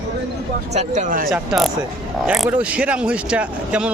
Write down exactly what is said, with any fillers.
চারটা চারটা আছে। একবারে ওই সেরা মহিষটা কেমন